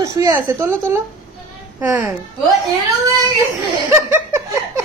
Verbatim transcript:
শুয়ে আছে, তোলো তোলো। হ্যাঁ